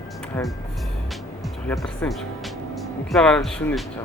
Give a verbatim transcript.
çok yatırsaymış. Mutlaka düşündük.